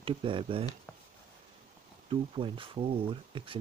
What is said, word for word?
multiplied by two point four x